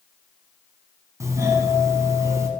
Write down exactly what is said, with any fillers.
(no speech)